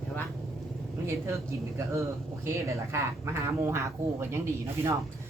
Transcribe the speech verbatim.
ใช่ปะมันเห็นเธอกินก็เออโอเคเลยล่ะค่ะมาหาโมหาคู่กันยังดีเนาะพี่น้อง